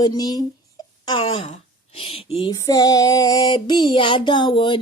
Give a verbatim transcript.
ní ìfẹ́ bí àdánwò.